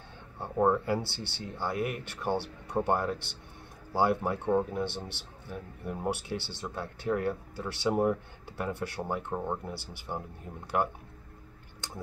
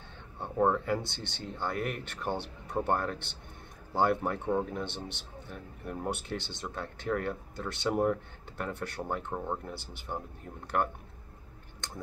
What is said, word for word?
uh, or N C C I H, calls probiotics live microorganisms, and in most cases they're bacteria that are similar to beneficial microorganisms found in the human gut.